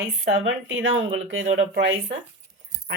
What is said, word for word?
Seventy தான் உங்களுக்கு இதோட ப்ரைஸு.